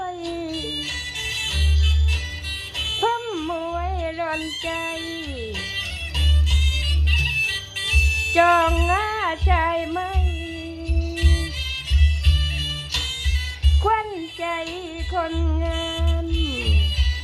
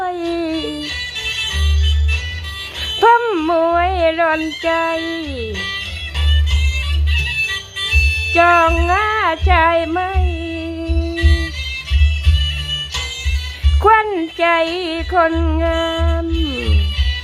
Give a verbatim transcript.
พัมมวยร้อนใจจองหน้าใจไม่ควันใจคนงาม